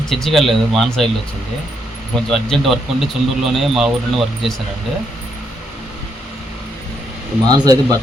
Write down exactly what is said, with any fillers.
చర్చికి వెళ్ళలేదు, మానసాయిల్లో వచ్చింది. కొంచెం అర్జెంట్ వర్క్ ఉండి చుండూరులోనే మా ఊరిలోనే వర్క్ చేశానండి. మానస అయితే